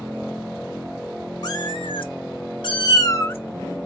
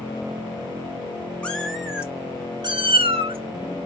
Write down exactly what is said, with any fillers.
(no speech)